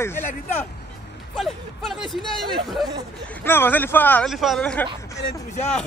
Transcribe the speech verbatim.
Eh lah kita. Fala, fala kat sini aja. Kenapa? Saya lihat, lihat. Kalian terus ya.